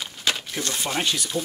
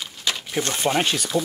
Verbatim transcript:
people are financially supporting